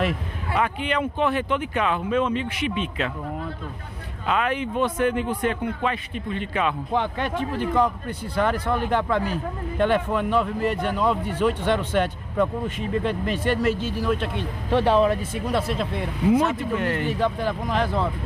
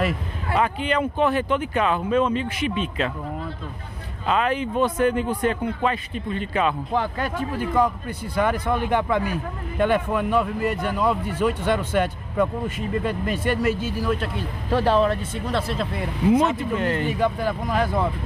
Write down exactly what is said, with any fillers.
Aqui é um corretor de carro, meu amigo Chibica. Pronto. Aí você negocia com quais tipos de carro? Qualquer tipo de carro que precisar, é só ligar para mim. Telefone nove seis um nove, um oito zero sete. Procura o Chibica bem cedo, meio dia de noite aqui. Toda hora, de segunda a sexta-feira. Muito bem. Se ligar para o telefone, não resolve.